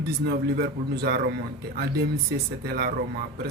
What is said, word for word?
dix-neuf, Liverpool nous a remonté. En deux mille seize, c'était la Roma.